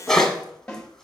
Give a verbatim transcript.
(no speech)